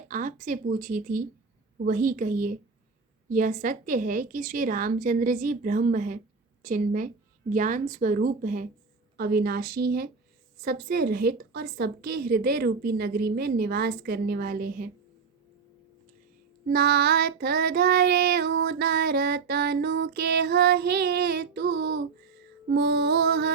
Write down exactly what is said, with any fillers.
आपसे पूछी थी वही कहिए। यह सत्य है कि श्री रामचंद्र जी ब्रह्म हैं, चिन्मय ज्ञान स्वरूप हैं, अविनाशी हैं, सबसे रहित और सबके हृदय रूपी नगरी में निवास करने वाले हैं। नाथ धरे नर तनु के हेतु मोह